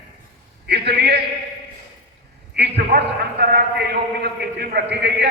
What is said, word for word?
इसलिए इस वर्ष अंतर्राष्ट्रीय योग दिवस की थीम रखी गई है